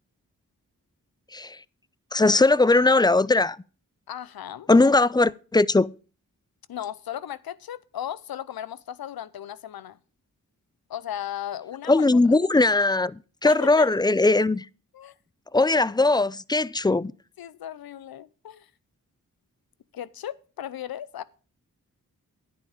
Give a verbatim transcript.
O sea, solo comer una o la otra. Ajá. O nunca vas a comer ketchup. No, solo comer ketchup o solo comer mostaza durante una semana. O sea, una ¡Ay, o la otra. ninguna! ¡Qué horror! El- em, odio las dos. Ketchup. Sí, está horrible. ¿Ketchup prefieres? Ah,